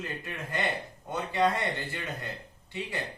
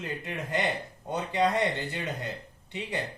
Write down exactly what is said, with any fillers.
Related है और क्या है, रिजिड है। ठीक है,